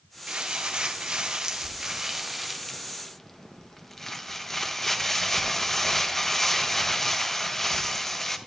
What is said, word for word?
(no speech)